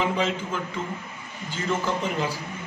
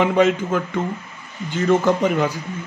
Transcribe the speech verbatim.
One by two का to zero का परिभाषित नहीं।